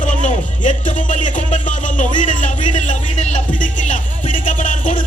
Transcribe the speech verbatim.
വന്നു, ഏറ്റവും വലിയ കൊമ്പന്മാർ വന്നു. വീണില്ല വീണില്ല വീണില്ല പിടിക്കില്ല, പിടിക്കപ്പെടാൻ കൊടുത്തു.